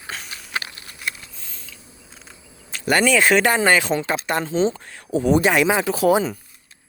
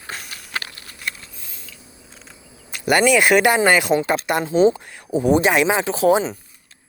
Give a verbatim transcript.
และนี่คือด้านในของกัปตันฮุกโอ้โหใหญ่มากทุกคน